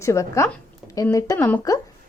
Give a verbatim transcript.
വെക്കാം. എന്നിട്ട് നമുക്ക്